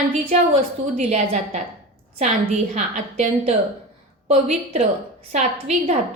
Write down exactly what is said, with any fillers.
चांदीच्या वस्तू दिल्या जातात. चांदी हा अत्यंत पवित्र सात्विक धातू